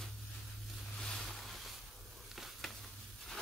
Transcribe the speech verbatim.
(no speech)